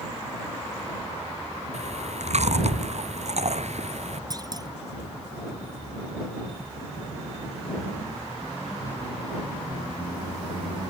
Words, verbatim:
(no speech)